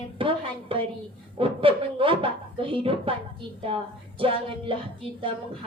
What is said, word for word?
Tuhan beri untuk mengubah kehidupan kita. Janganlah kita mengharapkan